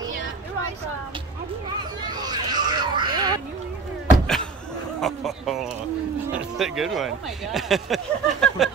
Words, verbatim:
Yeah, you're welcome. Oh, that's a good one. Oh my God.